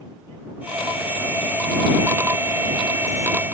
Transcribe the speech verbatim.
(no speech)